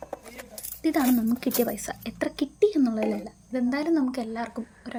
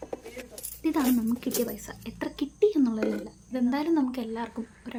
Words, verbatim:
ഇതാണ് നമുക്ക് കിട്ടിയ പൈസ. എത്ര കിട്ടി എന്നുള്ളതിലല്ല, ഇതെന്തായാലും നമുക്ക് എല്ലാവർക്കും ഒരു